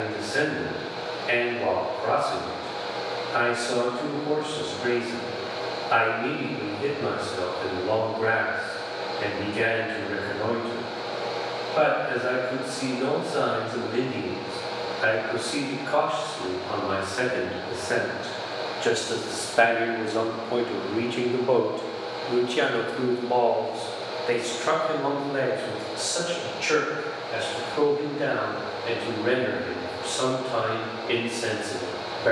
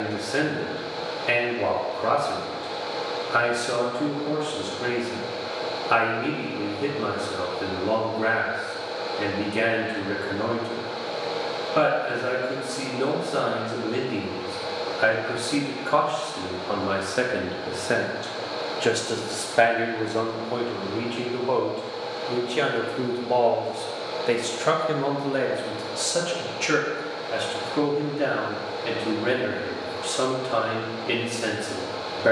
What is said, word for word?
descended, and while crossing it, I saw two horses grazing. I immediately hid myself in the long grass and began to reconnoiter. But as I could see no signs of Indians, I proceeded cautiously on my second ascent. Just as the Spaniard was on the point of reaching the boat, Luciano threw his balls. They struck him on the legs with such a jerk as to throw him down and to render him for some time insensible.